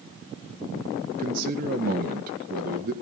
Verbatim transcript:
Consider a moment whether